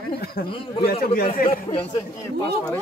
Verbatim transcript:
Biasa biasa yang sih pas